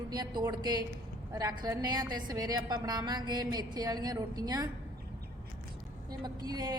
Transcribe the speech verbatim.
ਰੋਟੀਆਂ ਤੋੜ ਕੇ ਰੱਖ ਲੈਂਦੇ ਆ ਤੇ ਸਵੇਰੇ ਆਪਾਂ ਬਣਾਵਾਂਗੇ ਮੇਥੇ ਵਾਲੀਆਂ ਰੋਟੀਆਂ। ਇਹ ਮੱਕੀ ਦੇ